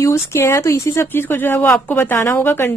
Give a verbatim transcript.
Use किए हैं, तो इसी सब चीज को जो है वो आपको बताना होगा।